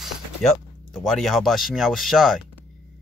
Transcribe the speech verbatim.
Yep, the Wadi Yahweh Shem Yahweh Shai.